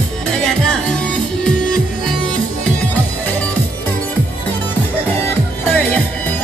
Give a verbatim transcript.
Ayan na.